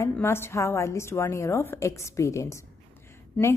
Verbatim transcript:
and must have at least one year of experience. Next